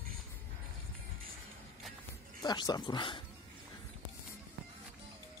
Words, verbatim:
Patrz, Sakura.